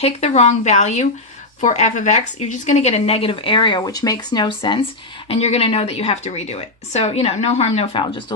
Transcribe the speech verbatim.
pick the wrong value for f of x, you're just going to get a negative area, which makes no sense, and you're going to know that you have to redo it. So, you know, no harm, no foul, just a